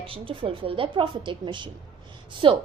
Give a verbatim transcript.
to fulfill their prophetic mission. So,